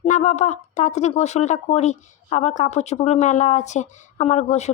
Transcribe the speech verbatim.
না বাবা তাড়াতাড়ি গোসলটা করি, আবার কাপড় চোপড় মেলা আছে, আমার গোসল